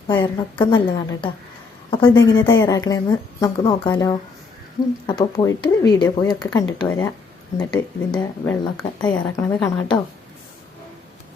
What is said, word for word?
വയറിനൊക്കെ നല്ലതാണ് കേട്ടോ. അപ്പോൾ ഇതെങ്ങനെ തയ്യാറാക്കണമെന്ന് നമുക്ക് നോക്കാമല്ലോ. അപ്പോൾ പോയിട്ട് വീഡിയോ പോയി ഒക്കെ കണ്ടിട്ട് വരാം. എന്നിട്ട് ഇതിൻ്റെ വെള്ളമൊക്കെ തയ്യാറാക്കണത് കാണാം കേട്ടോ.